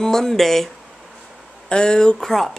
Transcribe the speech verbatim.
Monday. Oh crap.